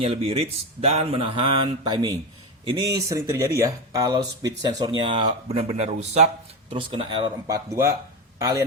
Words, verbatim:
lebih rich dan menahan timing. Ini sering terjadi ya, kalau speed sensornya benar-benar rusak, terus kena error empat puluh dua, kalian